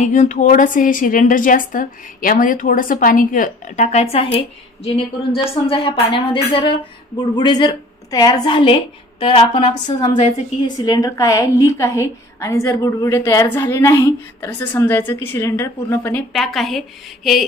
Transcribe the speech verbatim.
घेऊन थोडंसं हे सिलेंडर जे असतं यामध्ये थोडंसं पाणी टाकायचं आहे, जेणेकरून जर समजा ह्या पाण्यामध्ये जर बुडबुडे जर तयार झाले तर आपण असं समजायचं की हे सिलेंडर काय आहे, लीक आहे. आणि जर बुडबुडे तयार झाले नाही तर असं समजायचं की सिलेंडर पूर्णपणे पॅक आहे. हे